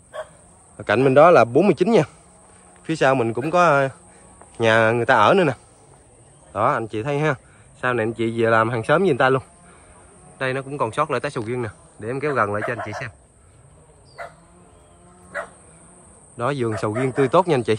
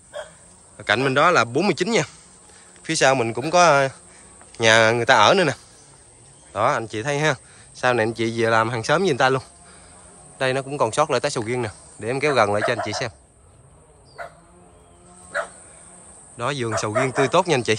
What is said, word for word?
Cạnh mình đó là bốn mươi chín nha. Phía sau mình cũng có nhà người ta ở nữa nè. Đó anh chị thấy ha. Sau này anh chị về làm hàng xóm với người ta luôn. Đây nó cũng còn sót lại trái sầu riêng nè. Để em kéo gần lại cho anh chị xem. Đó vườn sầu riêng tươi tốt nha anh chị.